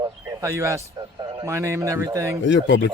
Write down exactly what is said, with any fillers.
how you asked my name and everything. You're public.